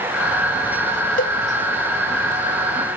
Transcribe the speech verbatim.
(no speech)